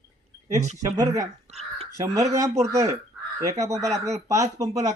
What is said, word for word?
एक शंभर ग्रॅम शंभर ग्रॅम पुरतं आहे. एका पंपाला आपल्याला पाच पंप लागतात.